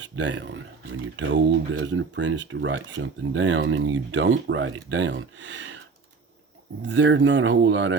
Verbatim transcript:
down. When you're told as an apprentice to write something down and you don't write it down, there's not a whole lot